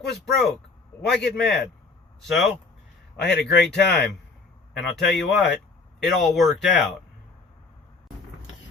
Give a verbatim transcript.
was broke. Why get mad? So, I had a great time. And I'll tell you what, it all worked out.